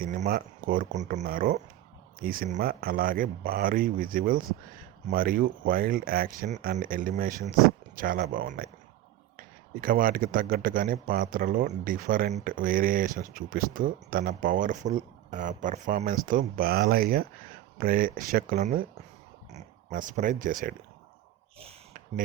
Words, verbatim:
Cinema కోరుకుంటున్నారో ఈ cinema అలాగే భారీ విజువల్స్ మరియు వైల్డ్ యాక్షన్ అండ్ ఎలిమేషన్స్ చాలా బాగున్నాయి. ఇక వాటికి తగ్గట్టుగానే పాత్రలో డిఫరెంట్ వేరియేషన్స్ చూపిస్తూ తన పవర్ఫుల్ పర్ఫార్మెన్స్తో బాలయ్య ప్రేక్షకులను మెస్మరైజ్ చేశాడు.